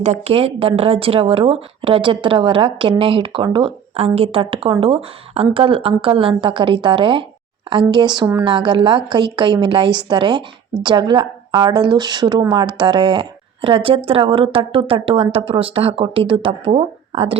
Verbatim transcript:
ಇದಕ್ಕೆ ಧನರಾಜ್ರವರು ರಜತ್ರವರ ಕೆನ್ನೆ ಹಿಡ್ಕೊಂಡು ಹಂಗೆ ತಟ್ಕೊಂಡು ಅಂಕಲ್ ಅಂಕಲ್ ಅಂತ ಕರೀತಾರೆ. ಹಂಗೆ ಸುಮ್ಮನಾಗಲ್ಲ, ಕೈ ಕೈ ಮಿಲಾಯಿಸ್ತಾರೆ, ಜಗಳ ಆಡಲು ಶುರು ಮಾಡ್ತಾರೆ. ರಜತ್ರವರು ತಟ್ಟು ತಟ್ಟು ಅಂತ ಪ್ರೋತ್ಸಾಹ ಕೊಟ್ಟಿದ್ದು ತಪ್ಪು, ಆದರೆ